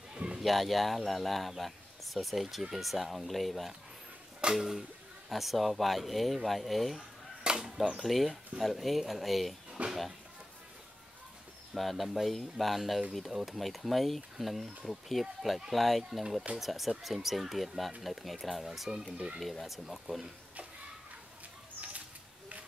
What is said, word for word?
ya ya là là bà số xe chỉ phải xả ông lê bà từ aso vài é vài é đọ clear le le bà bà đâm bay bàn nơi video thay mấy thay mấy nâng rụp hiệp lại like nâng vật thấu xạ sấp xem xem tiệt bạn nơi ngày nào và xôm chuẩn bị để bà xôm ốc quần